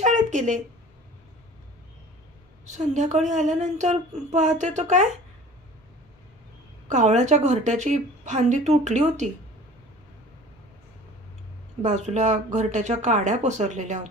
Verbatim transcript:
शाळेत गेले. संध्याकाळी आल्यानंतर पाहते तर काय, कावळ्याच्या घरट्याची फांदी तुटली होती. बाजूला घरट्याच्या काड्या पसरलेल्या होत्या.